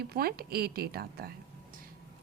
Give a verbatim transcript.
Point eight eight आता है।